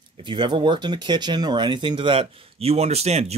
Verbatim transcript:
If you've ever worked in a kitchen or anything to that, you understand. You